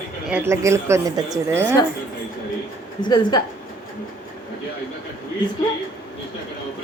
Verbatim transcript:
ఎట్లా గెలుక్కొని తింటా చూడు.